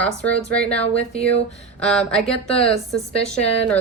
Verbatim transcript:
crossroads right now with you. Um, I get the suspicion or